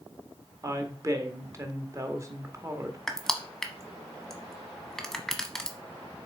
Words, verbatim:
I beg ten thousand cards.